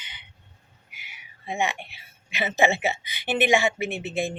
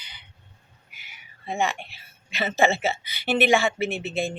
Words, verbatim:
Wala, eh, ganun talaga. Hindi lahat binibigay ni